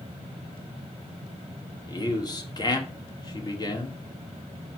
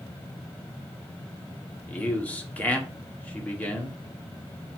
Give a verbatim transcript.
"You scamp," she began.